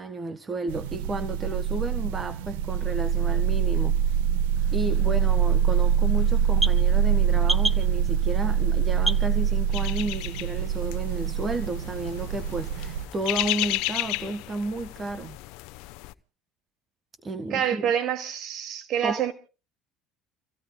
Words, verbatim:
años el sueldo, y cuando te lo suben va pues con relación al mínimo. Y bueno, conozco muchos compañeros de mi trabajo que ni siquiera, llevan casi cinco años y ni siquiera les suben el sueldo, sabiendo que pues todo ha aumentado, todo está muy caro. En, claro, el problema es que las, em